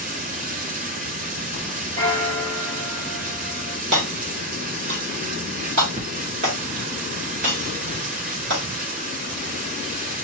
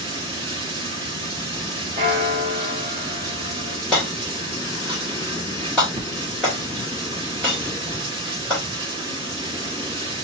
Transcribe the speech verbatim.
(no speech)